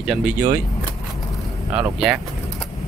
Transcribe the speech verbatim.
trên bi dưới, nó lục giác.